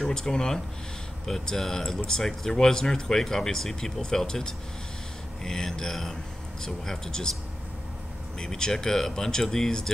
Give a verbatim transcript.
sure what's going on, but uh, it looks like there was an earthquake. Obviously, people felt it, and um, so we'll have to just maybe check a, a bunch of these